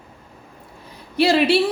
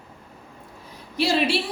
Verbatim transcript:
ये रीडिंग